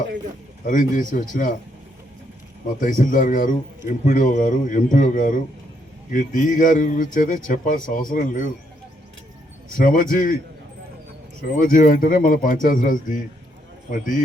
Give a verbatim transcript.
Arrange చేసి వచ్చిన మా తహసీల్దార్ గారు, ఎంపీడీఓ గారు, ఎంపీఓ గారు, ఈ డి గారి గురించి అయితే చెప్పాల్సిన అవసరం లేదు. శ్రమజీవి శ్రమజీవి అంటేనే మన పంచాయతీరాజ్ డి. మా డి